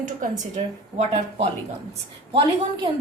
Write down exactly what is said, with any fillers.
to consider what are polygons. Polygon के